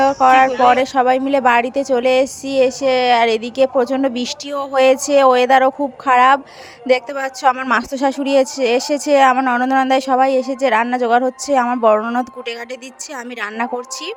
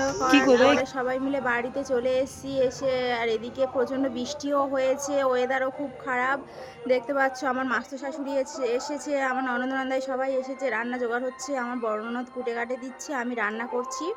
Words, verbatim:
করার পরে সবাই মিলে বাড়িতে চলে এসেছি। এসে আর এদিকে প্রচণ্ড বৃষ্টিও হয়েছে, ওয়েদারও খুব খারাপ দেখতে পাচ্ছ। আমার মাস্তো শাশুড়ি এসেছে, আমার ননদ ননদাই সবাই এসেছে, রান্না জোগাড় হচ্ছে, আমার বড় ননদ কুটে কাটে দিচ্ছে, আমি রান্না করছি।